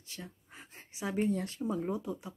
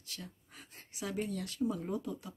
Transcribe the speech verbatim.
siya. Sabi niya, siya magluto. Tapos